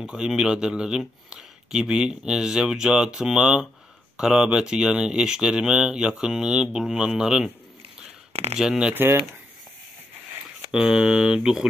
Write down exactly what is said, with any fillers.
kayınbiraderlerim gibi zevcatıma karabeti, yani eşlerime yakınlığı bulunanların cennete e, duhul